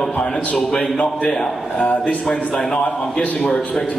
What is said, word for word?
Opponents all being knocked out uh, this Wednesday night. I'm guessing we're expecting